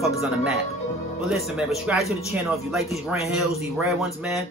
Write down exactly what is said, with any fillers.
fuckers on the map. But listen, man, subscribe to the channel if you like these grand hills, these rare ones, man.